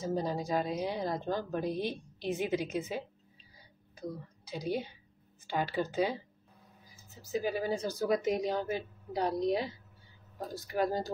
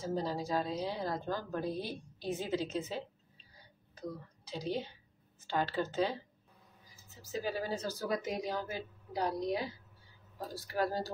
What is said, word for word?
हम बनाने जा रहे हैं राजमा बड़े ही इजी तरीके से। तो चलिए स्टार्ट करते हैं। सबसे पहले मैंने सरसों का तेल यहाँ पे डाल लिया है और उसके बाद मैंने